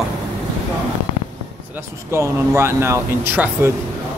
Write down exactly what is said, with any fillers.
So that's what's going on right now in Trafford.